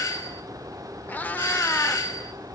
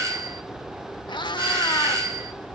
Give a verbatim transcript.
(no speech)